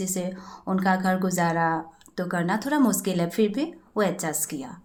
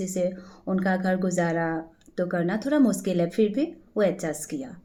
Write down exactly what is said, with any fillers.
जिससे उनका घर गुजारा तो करना थोड़ा मुश्किल है, फिर भी वो एडजस्ट किया।